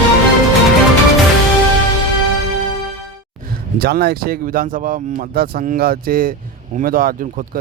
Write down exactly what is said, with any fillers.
जालना एकशे एक विधानसभा मतदारसंघाचे उमेदवार अर्जुन खोतकर